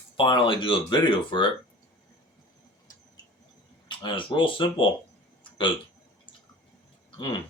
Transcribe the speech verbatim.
finally do a video for it. And it's real simple because mm,